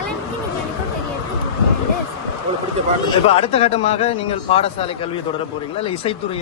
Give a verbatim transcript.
இப்ப அடுத்த கட்டமாக நீங்கள் பாடசாலை கல்வியை தொடர போறீங்களா இல்ல இசைத்துறை